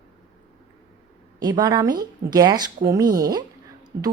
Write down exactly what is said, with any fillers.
এবার আমি গ্যাস কমিয়ে দু